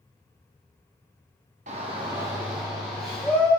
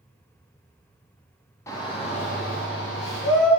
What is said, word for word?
(no speech)